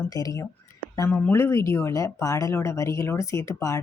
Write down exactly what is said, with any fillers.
தெரியும். நம்ம முழு வீடியோவில் பாடலோட வரிகளோடு சேர்த்து பாட